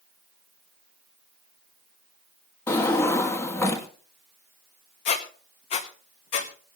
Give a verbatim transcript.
(no speech)